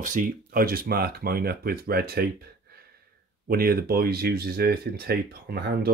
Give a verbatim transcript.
Obviously, I just mark mine up with red tape. One of the boys uses earthing tape on the handle.